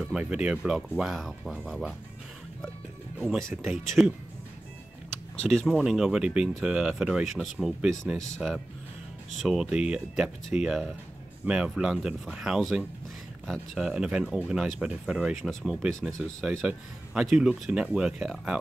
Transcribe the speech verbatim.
of my video blog. Wow, wow, wow, wow. Almost a day two. So this morning I've already been to a Federation of Small Business, uh, saw the Deputy uh, Mayor of London for Housing at uh, an event organised by the Federation of Small Businesses. So, so I do look to network out